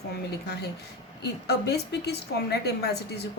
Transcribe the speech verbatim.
form में लिखा है, a base peak is formed at m by z is equal